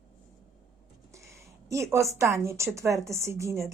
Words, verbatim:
І останнє четверте сидіння